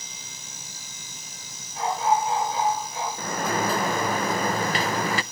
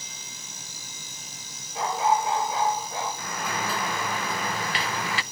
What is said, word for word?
(no speech)